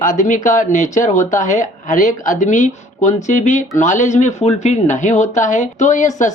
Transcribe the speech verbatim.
आदमी का नेचर होता है, हर एक आदमी कौन सी भी नॉलेज में फुलफिल नहीं होता है। तो ये